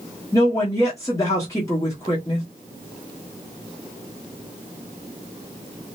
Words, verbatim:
No one yet, said the housekeeper with quickness.